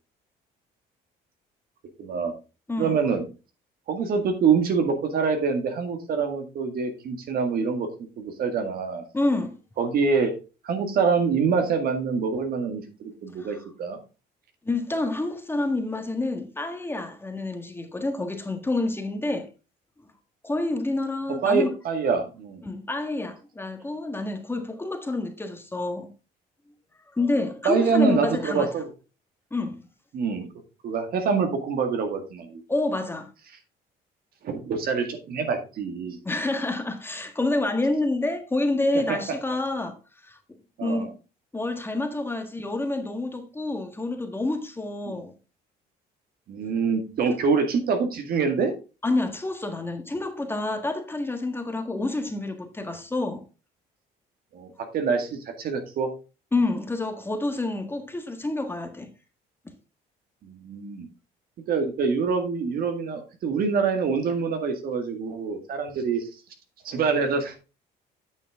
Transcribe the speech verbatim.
그렇구나. 음. 그러면은 거기서도 또 음식을 먹고 살아야 되는데 한국 사람은 또 이제 김치나 뭐 이런 거 없으면 또 못 살잖아. 음. 거기에 한국 사람 입맛에 맞는 먹을 만한 음식들이 또 뭐가 있을까? 일단 한국 사람 입맛에는 빠에야라는 음식이 있거든. 거기 전통 음식인데 거의 우리나라 어, 나는 빠이, 빠이야. 음. 음, 빠에야라고 나는 거의 볶음밥처럼 느껴졌어. 근데 한국 사람 빠이야는 입맛에 나도 다 맞아. 들어봤어. 응. 음, 그- 그가 해산물 볶음밥이라고 하더만. 어, 맞아. 묘사를 조금 해봤지. 검색 많이 했는데 거기 근데 날씨가 음, 어, 뭘 잘 맞춰가야지. 여름엔 너무 덥고 겨울에도 너무 추워. 음, 너 그래서 겨울에 춥다고? 지중해인데? 아니야, 추웠어. 나는 생각보다 따뜻하리라 생각을 하고 옷을 준비를 못 해갔어. 어, 밖에 날씨 자체가 추워? 음, 그래서 겉옷은 꼭 필수로 챙겨가야 돼. 음, 그러니까, 그러니까 유럽, 유럽이나, 하여튼 우리나라에는 온돌 문화가 있어가지고 사람들이 집안에서